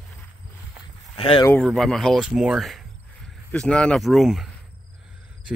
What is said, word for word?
I had it over by my house more. There's not enough room.